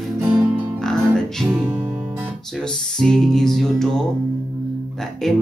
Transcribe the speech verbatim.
and a G. So your C is your Do, the M